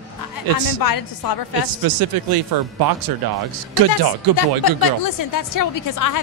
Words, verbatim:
It's, I'm invited to Slobberfest. It's specifically for boxer dogs. Good dog, good boy, that, but, good girl. But listen, that's terrible because I have